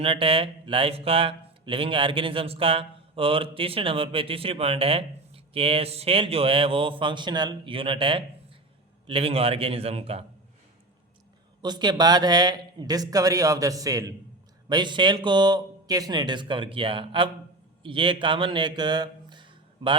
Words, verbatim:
Minute है life का, living organisms का। और तीसरे नंबर पे तीसरी पॉइंट है कि सेल जो है वो फंक्शनल यूनिट है लिविंग ऑर्गेनिज्म का। उसके बाद है डिस्कवरी ऑफ द सेल। भाई सेल को किसने डिस्कवर किया? अब ये कॉमन एक बात